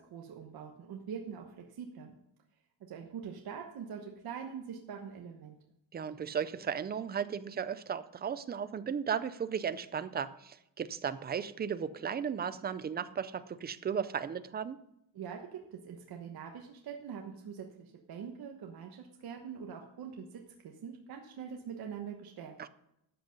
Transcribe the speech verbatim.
große Umbauten und wirken auch flexibler. Also ein guter Start sind solche kleinen, sichtbaren Elemente. Ja, und durch solche Veränderungen halte ich mich ja öfter auch draußen auf und bin dadurch wirklich entspannter. Gibt es da Beispiele, wo kleine Maßnahmen die Nachbarschaft wirklich spürbar verändert haben? Ja, die gibt es. In skandinavischen Städten haben zusätzliche Bänke, Gemeinschaftsgärten oder auch bunte Sitzkissen ganz schnell das Miteinander gestärkt.